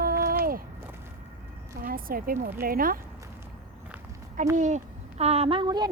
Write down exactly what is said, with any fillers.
ปลาสวยไปหมดเลยเนาะอันนี้อ่ามาโรงเรียน